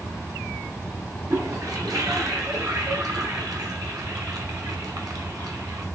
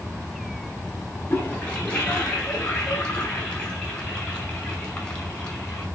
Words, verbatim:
(no speech)